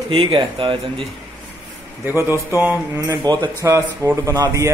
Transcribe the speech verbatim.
ठीक है तायाचंद जी। देखो दोस्तों, उन्होंने बहुत अच्छा स्पॉट बना दिया है।